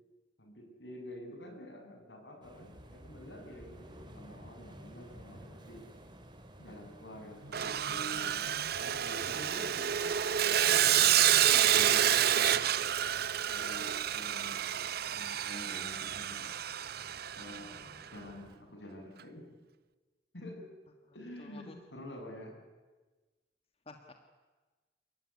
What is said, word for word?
Sampitin kayak gitu kan ya nggak bisa apa-apa kan, yang bener ya itu sama orang yang bener sama si jalan keluar yang aku jalan kayak Betul, waduh. seru lah Pak ya.